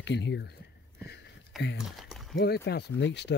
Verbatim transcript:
in here. And well, they found some neat stuff.